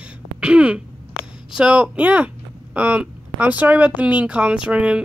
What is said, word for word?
So, yeah. Um, I'm sorry about the mean comments from him.